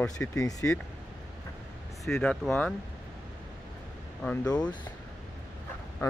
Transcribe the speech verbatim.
For sitting seat, see that one on those.